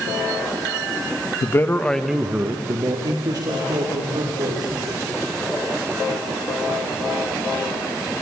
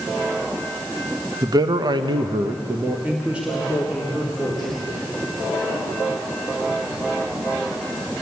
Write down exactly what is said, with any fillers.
The better I knew her, the more interest I felt in her fortune.